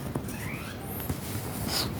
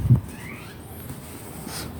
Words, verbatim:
(no speech)